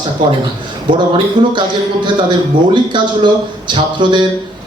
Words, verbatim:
করে না, বরং অনেকগুলো কাজের মধ্যে তাদের মৌলিক কাজ হলো ছাত্রদের